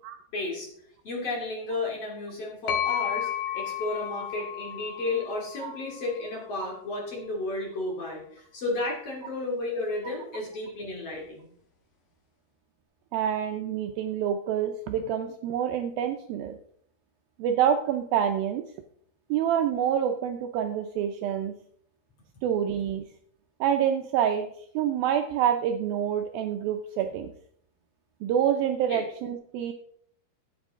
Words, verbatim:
pace. You can linger in a museum for hours, explore a market in detail, or simply sit in a park watching the world go by. So, that control over your rhythm is deeply enlightening. And meeting locals becomes more intentional. Without companions, you are more open to conversations, stories, and insights you might have ignored in group settings. Those Yes. interactions teach